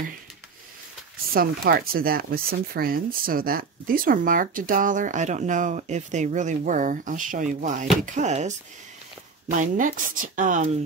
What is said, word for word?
some parts of that with some friends. So that these were marked a dollar. I don't know if they really were. I'll show you why. Because my next um,